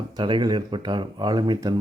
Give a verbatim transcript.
தடைகள் ஏற்பட்டால் ஆளுமை தன்மை